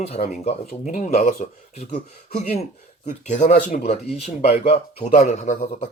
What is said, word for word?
사람인가? 그래서 우르르 나갔어. 그래서 그 흑인 그 계산하시는 분한테 이 신발과 조단을 하나 사서 딱